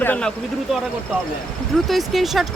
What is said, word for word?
না, খুবই দ্রুত অর্ডার করতে হবে। দ্রুত স্ক্রিনশট